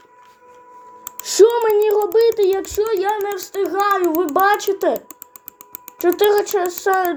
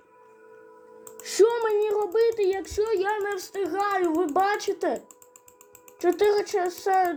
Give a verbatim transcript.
Що мені робити, якщо я не встигаю? Ви бачите? Чотири часа